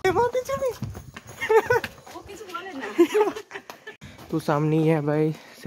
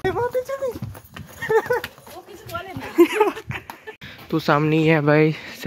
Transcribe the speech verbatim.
तो सामने ही है भाई